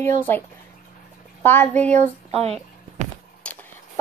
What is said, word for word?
videos, like five videos, I mean,